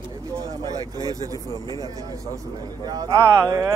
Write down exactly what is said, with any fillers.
Every time I like glance at you for a minute, I think you're social, man, bro. Ah, yeah.